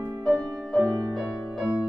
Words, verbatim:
(no speech)